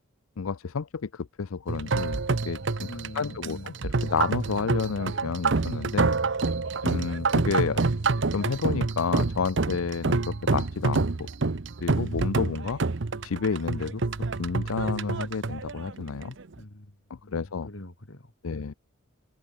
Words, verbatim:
뭔가 제 성격이 급해서 그런지 되게 좀 극단적으로 이렇게 나눠서 하려는 경향이 있었는데 음 그게 좀 해 보니까 저한테는 그렇게 맞지도 않고 그리고 몸도 뭔가 집에 있는데도 또 긴장을 하게 된다고 해야 되나요? 음. 어 그래서 그래요, 그래요. 네.